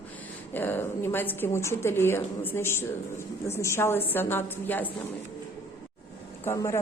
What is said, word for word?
німецькі мучителі знущалися над в'язнями. Камера